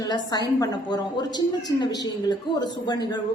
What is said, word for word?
Sign பண்ண போறோம். ஒரு சின்ன சின்ன விஷயங்களுக்கு ஒரு சுப நிகழ்வு